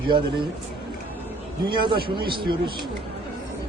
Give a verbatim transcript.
mücadeleyi. Dünyada şunu istiyoruz.